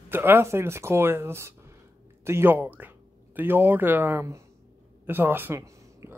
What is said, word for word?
The other thing that's cool is the yard. The yard um, is awesome.